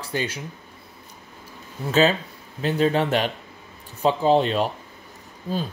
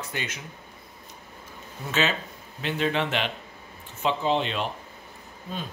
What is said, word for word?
station. Okay? Been there, done that. Fuck all y'all. Mm.